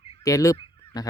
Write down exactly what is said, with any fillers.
เตี้ยลึบนะครับ